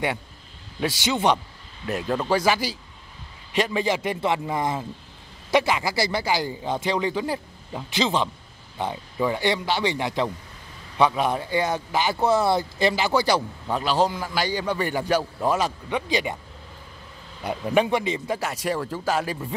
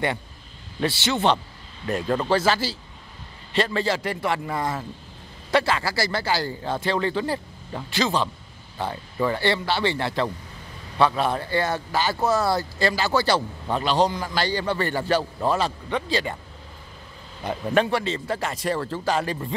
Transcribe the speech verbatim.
ten lên siêu phẩm để cho nó có giá trị. Hiện bây giờ trên toàn uh, tất cả các kênh máy cày uh, theo Lê Tuấn hết đó, siêu phẩm. Đấy, rồi là em đã về nhà chồng, hoặc là em đã có em đã có chồng, hoặc là hôm nay em đã về làm dâu, đó là rất là đẹp. Đấy, và nâng quan điểm tất cả sale của chúng ta lên một